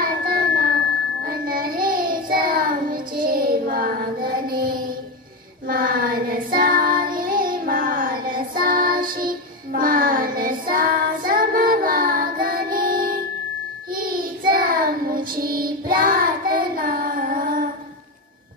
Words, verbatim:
प्रार्थना अनहेच आमचे मागणे मानसा हे मानसाशी मानसा समवागणे हीच आमची प्रार्थना.